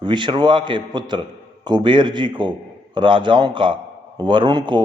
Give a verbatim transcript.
विश्रवा के पुत्र कुबेर जी को, राजाओं का वरुण को